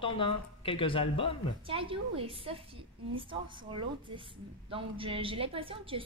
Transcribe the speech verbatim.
Dans quelques albums. Caillou et Sophie, une histoire sur l'autisme. Donc, j'ai l'impression que